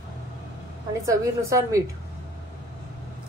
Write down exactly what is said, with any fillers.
आणि चवीनुसार मीठ.